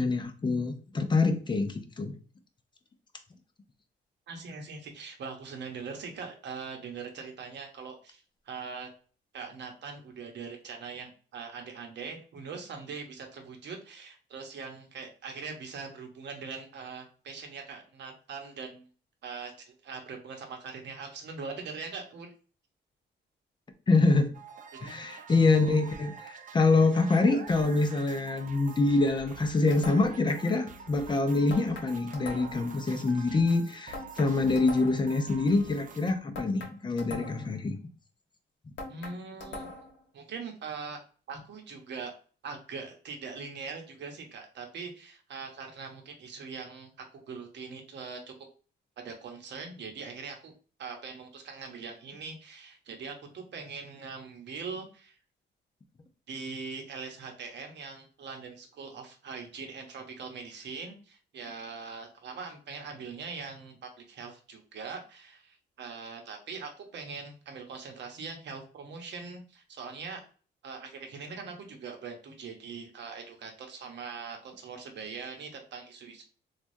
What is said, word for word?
yang aku tertarik kayak gitu. Asik asik asik. Wah, aku senang denger sih Kak, eee, denger ceritanya kalau, eee, Kak Nathan udah ada rencana yang, eee, andai-andai, who knows someday bisa terwujud, terus yang kayak akhirnya bisa berhubungan dengan, eee, passion Kak Nathan dan, eee, ce eee, berhubungan sama karirnya. Aku seneng banget dengernya Kak, ud jadi Iya nih, kayak kalau Kak Fahri kalau misalnya di dalam kasus yang sama kira-kira bakal milihnya apa nih? Dari kampusnya sendiri sama dari jurusannya sendiri kira-kira apa nih kalau dari Kak Fahri? Mmm, mungkin, eee, aku juga agak tidak linear juga sih, Kak. Tapi, eee, karena mungkin isu yang aku geluti ini, eee, cukup ada concern, jadi akhirnya aku, eee, pengen memutuskan ngambil yang ini. Jadi aku tuh pengen ngambil di L S H T M yang London School of Hygiene and Tropical Medicine. Ya, pertama am pengen ambilnya yang public health juga. Eee, tapi aku pengen ambil konsentrasi yang health promotion. Soalnya, eee, akhir-akhir ini kan aku juga bantu jadi, eee, edukator sama konselor sebaya nih tentang isu-isu